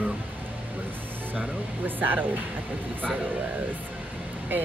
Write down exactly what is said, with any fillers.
Risotto? Risotto, I think you said it was.